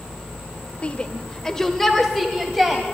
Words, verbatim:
leaving, and you'll never see me again.